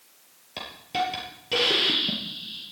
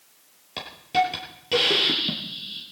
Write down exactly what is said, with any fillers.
(no speech)